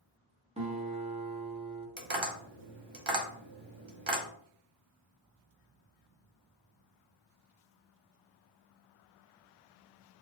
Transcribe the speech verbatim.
(no speech)